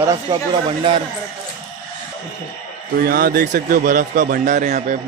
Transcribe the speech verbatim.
बर्फ का पूरा भंडार। तो यहाँ देख सकते हो बर्फ का भंडार है यहाँ पे।